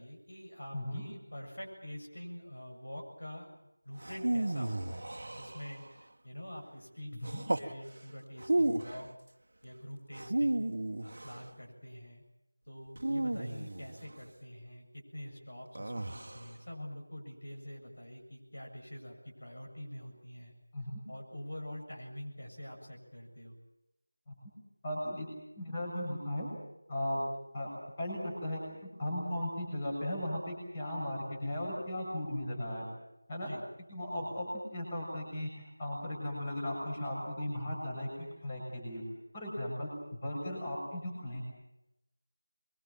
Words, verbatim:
है कि आपकी हम्म। परफेक्ट टेस्टिंग वॉक का ब्लूप्रिंट कैसा होता है इसमें, यू नो आप स्ट्रीट फूड या टेस्टिंग वॉक या ग्रुप टेस्टिंग प्लान करते हैं, तो ये बताइए कि कैसे करते हैं, कितने स्टॉप्स उसमें होते हैं, सब हम लोग को डिटेल से बताइए कि क्या डिशेस आपकी प्रायोरिटी में होती हैं हम्म। और ओवरऑल टाइमिंग कैसे आप सेट करते हो। हम्म। हाँ, तो बेसिकली मेरा जो होता है अ अ, डिपेंड करता है कि हम कौन-सी जगह पे हैं, वहाँ पे क्या मार्केट है और क्या फूड मिल रहा है, है ना? जी। क्योंकि वो ऑब ऑब्वियसली ऐसा होता है कि अ, फॉर एग्ज़ाम्पल अगर आपको शाम को कहीं बाहर जाना है क्विक स्नैक के लिए, फॉर एग्ज़ाम्पल बर्गर आपकी जो प्लेस